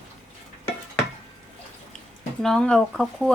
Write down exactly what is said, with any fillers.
น้องเอาข้าวคั่ว